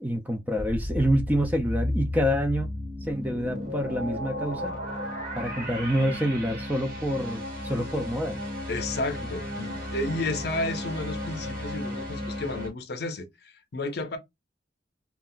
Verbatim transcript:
en comprar el, el último celular y cada año se endeuda por la misma causa para comprar un nuevo celular solo por, solo por moda. Exacto. Y esa es uno de los principios y uno de los principios que más me gusta es ese. No hay que